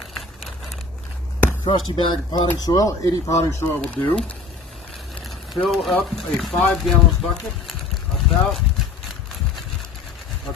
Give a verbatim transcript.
Trusty bag of potting soil, eighty potting soil will do. Fill up a five gallon bucket about